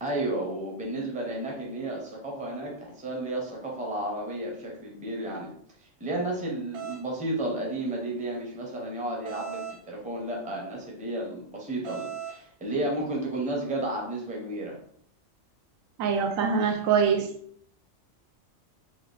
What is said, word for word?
ايوه، وبالنسبه لهناك ان هي الثقافه هناك تحسها اللي هي الثقافه العربيه بشكل كبير يعني، اللي هي الناس البسيطه القديمه دي اللي هي مش مثلا يقعد يلعب لك في التليفون، لا الناس اللي هي البسيطه اللي هي ممكن تكون ناس جدعه بنسبه كبيره. ايوه فاهمك كويس.